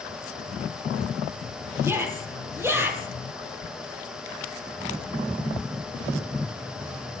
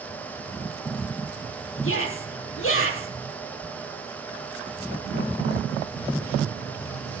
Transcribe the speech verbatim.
Yes! Yes!